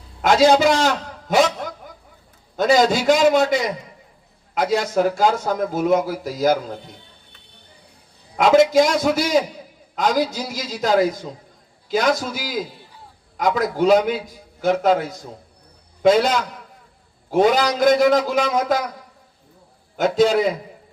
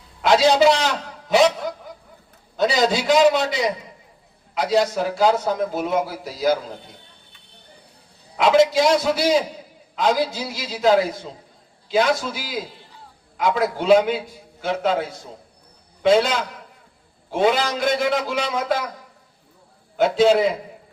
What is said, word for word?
આજે આપણા હક અને અધિકાર માટે આજે આ સરકાર સામે બોલવા કોઈ તૈયાર નથી. આપણે ક્યાં સુધી આવી જિંદગી જીતા રહીશું? ક્યાં સુધી આપણે ગુલામી કરતા રહીશું? પહેલા ગોરા અંગ્રેજોના ગુલામ હતા, અત્યારે